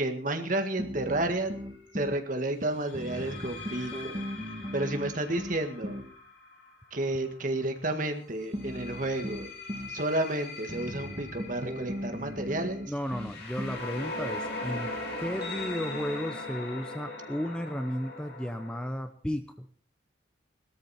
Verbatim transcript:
En Minecraft y en Terraria se recolectan materiales con pico. Pero si me estás diciendo que, que directamente en el juego solamente se usa un pico para recolectar materiales. No, no, no. Yo la pregunta es, ¿en qué videojuego se usa una herramienta llamada pico?